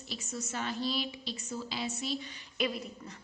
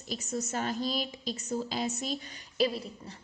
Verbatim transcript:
એકસો સાહીઠ, એકસો એંસી એવી રીતના.